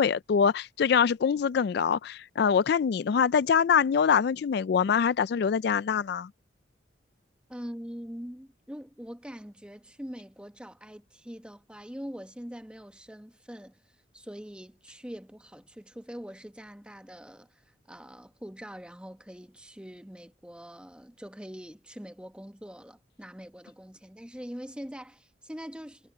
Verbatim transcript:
也多，最重要是工资更高。呃，我看你的话，在加拿大，你有打算去美国吗？还是打算留在加拿大呢？嗯，如我感觉去美国找 I T 的话，因为我现在没有身份，所以去也不好去，除非我是加拿大的呃护照，然后可以去美国，就可以去美国工作了，拿美国的工钱。但是因为现在现在就是